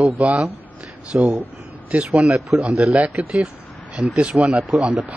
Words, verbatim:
valve. So this one I put on the negative and this one I put on the